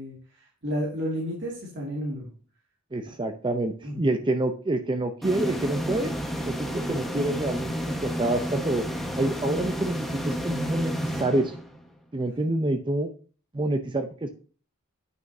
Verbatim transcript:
La- los límites están en uno. Exactamente. Y el que no, el que no quiere, el que no puede, pues es porque no quiere realmente y que acá está todo. Ahí- Ahora lo que necesito es como monetizar eso. Si me entiendes, necesito monetizar porque es